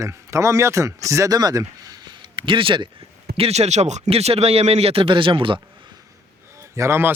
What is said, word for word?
Tamam yatın. Size demedim. Gir içeri. Gir içeri çabuk. Gir içeri, ben yemeğini getirip vereceğim burada. Yaramaz.